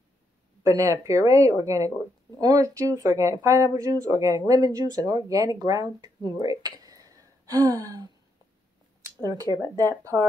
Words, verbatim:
banana puree, organic orange juice, organic pineapple juice, organic lemon juice, and organic ground turmeric. I don't care about that part.